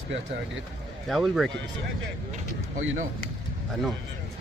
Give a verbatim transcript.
Spare target. Yeah, I will break it this year. Oh, you know? I know.